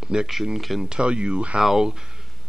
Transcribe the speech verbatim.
connection can tell you how